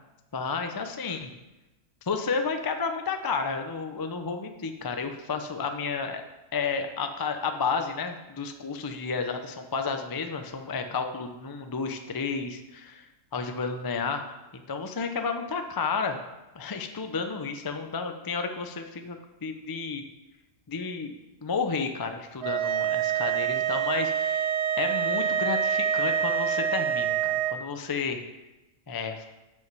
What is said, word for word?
Faz assim. Você vai quebrar muita cara. Eu não, eu não vou mentir, cara. Eu faço a minha. É, a, ca- a base, né? Dos cursos de exatas são quase as mesmas. São é, cálculo um, dois, três, álgebra linear. Então você vai quebrar muita cara estudando isso. É, muito- tem hora que você fica de, de, de morrer, cara, estudando as cadeiras e tal. Mas é muito gratificante quando você termina, cara. Quando você. É,